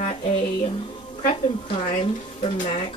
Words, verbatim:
got a Prep and Prime from MAC